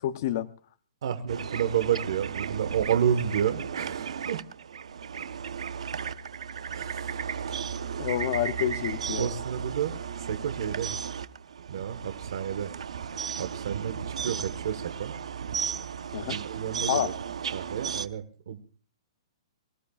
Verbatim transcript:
Çok iyi lan. Ahmet buna baba diyor. Buna oğlum diyor. Ama harika bir şey ya. O sırada da Seko şeyde. Ne o? Hapishanede. Hapishaneden çıkıyor, kaçıyor Seko. Aha. Aynen. O